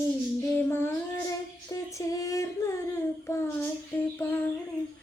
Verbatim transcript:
നിന്റെ മാറത്ത് ചേർന്നൊരു പാട്ട് പാടി